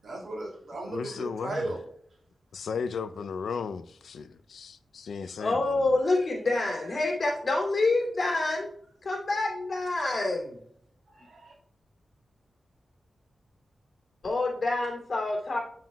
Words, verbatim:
That's what it, I'm looking at the title. Sage up in the room. She, she ain't saying Oh, nothing. Look at Don. Hey, Don, don't leave, Don. Come back, Don. Oh, Don saw top.